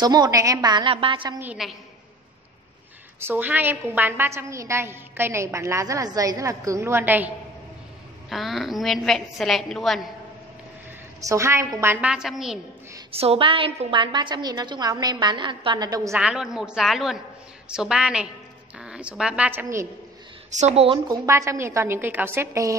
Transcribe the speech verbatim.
Số một này em bán là ba trăm nghìn này. Số hai em cũng bán ba trăm nghìn đây. Cây này bản lá rất là dày, rất là cứng luôn đây. Đó, nguyên vẹn sẹt luôn. Số hai em cũng bán ba trăm nghìn. Số ba em cũng bán ba trăm nghìn. Nói chung là hôm nay em bán toàn là đồng giá luôn, một giá luôn. Số ba này. Đó, số ba ba trăm nghìn. Số bốn cũng ba trăm nghìn, toàn những cây cáo xếp đẹp.